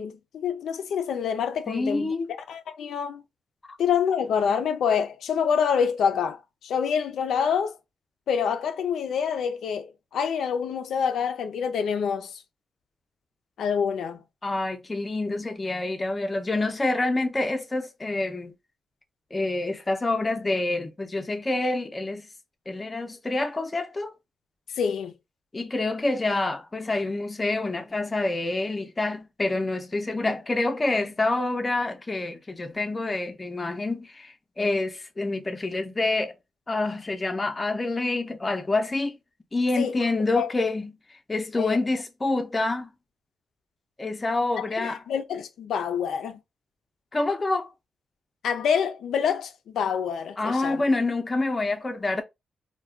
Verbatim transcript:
No sé si eres en el de Marte sí. Contemporáneo. Estoy tratando de recordarme, pues yo me acuerdo de haber visto acá. Yo vi en otros lados, pero acá tengo idea de que hay en algún museo de acá de Argentina tenemos alguna. Ay, qué lindo sería ir a verlos. Yo no sé realmente estas, eh, eh, estas obras de él, pues yo sé que él, él es, él era austriaco, ¿cierto? Sí. Y creo que ya pues hay un museo, una casa de él y tal, pero no estoy segura. Creo que esta obra que, que yo tengo de, de imagen es, en mi perfil es de, uh, se llama Adelaide o algo así, y sí, entiendo que estuvo eh, en disputa esa obra. Adele Bloch-Bauer. ¿Cómo, cómo? Adele Bloch-Bauer. Ah, bueno, nunca me voy a acordar